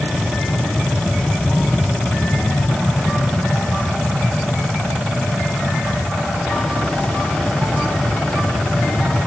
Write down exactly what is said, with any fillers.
(no speech)